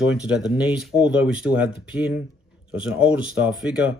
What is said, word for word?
jointed at the knees, although we still had the pin. So it's an older style figure.